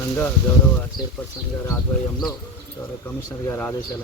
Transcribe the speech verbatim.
గౌరవ చైర్పర్సన్ గారి ఆధ్వర్యంలో గౌరవ కమిషనర్ గారి ఆదేశాల